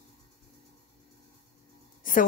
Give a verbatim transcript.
So